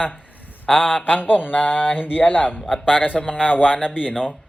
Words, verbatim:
uh, kangkong na hindi alam at para sa mga wannabe, no?